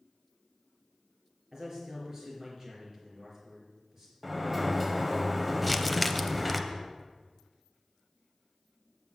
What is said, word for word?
As I still pursued my journey to the northward, the